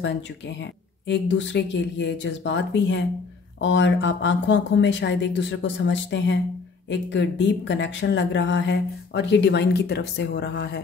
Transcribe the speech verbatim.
बन चुके हैं, एक दूसरे के लिए जज्बात भी हैं और आप आंखों आंखों में शायद एक दूसरे को समझते हैं, एक डीप कनेक्शन लग रहा है और ये डिवाइन की तरफ से हो रहा है।